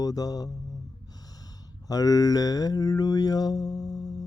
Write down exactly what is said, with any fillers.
할렐루야.